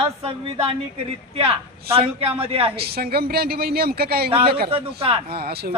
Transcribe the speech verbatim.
संविधानिक रित्या तालुक्यामध्ये आहे. संगम ब्रँड म्हणजे नेमकं काय? दारूचं दुकान.